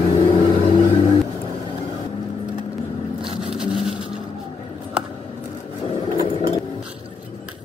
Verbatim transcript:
(no speech)